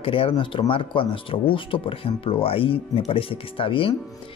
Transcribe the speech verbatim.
crear nuestro marco a nuestro gusto. Por ejemplo, ahí me parece que está bien.